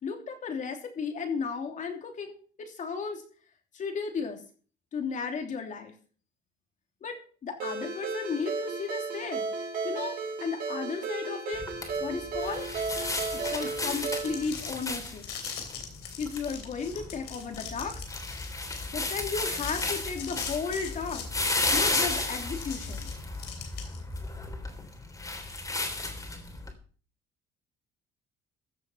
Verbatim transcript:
looked up a recipe, and now I'm cooking. It sounds tedious to narrate your life. But the other person need to see the step, you know, and the other side of it, what is called? It's called complete ownership. If you are going to take over the task, but then you have to take the whole task, not just the execution.